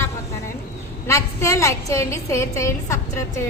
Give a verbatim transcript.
నచ్చితే లైక్ చేయండి, షేర్ చేయండి, సబ్స్క్రైబ్ చేయండి.